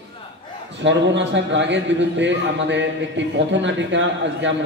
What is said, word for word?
সর্বনাশার রাগের বিরুদ্ধে আমাদের একটি পথনাটিকা আজকে আমরা